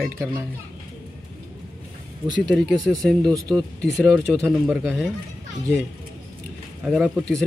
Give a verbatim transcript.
Add करना है। उसी तरीके से सेम दोस्तों तीसरा और चौथा नंबर का है ये। अगर आपको तीसरे